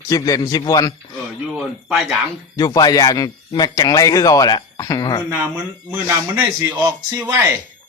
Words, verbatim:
คลิปเล่นคลิปวนเอออยู่ป้ายยางอยู่ป้ายยางแม็กจังไรคือเขาแหละมือนามือมือนามือได้สีออกสีไว้